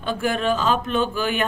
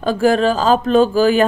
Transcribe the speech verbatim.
अगर आप लोग